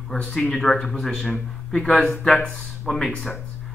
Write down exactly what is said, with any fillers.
or a senior director position, because that's what makes sense.